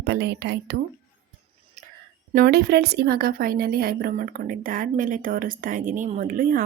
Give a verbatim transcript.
ಸ್ವಲ್ಪ ಲೇಟ್ ಆಯಿತು. ನೋಡಿ ಫ್ರೆಂಡ್ಸ್, ಇವಾಗ ಫೈನಲಿ ಐಬ್ರೋ ಮಾಡ್ಕೊಂಡಿದ್ದಾದಮೇಲೆ ತೋರಿಸ್ತಾ ಇದ್ದೀನಿ. ಮೊದಲು ಯಾವ